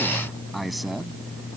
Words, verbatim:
I said.